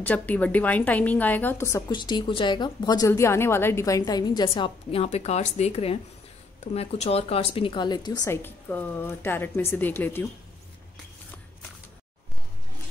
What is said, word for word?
जब divine timing आएगा तो सब कुछ ठीक हो जाएगा। बहुत जल्दी आने वाला है डिवाइन टाइमिंग, जैसे आप यहाँ पे कार्ड्स देख रहे हैं। तो मैं कुछ और कार्ड्स भी निकाल लेती हूँ, साइकिक टैरेट में से देख लेती हूँ।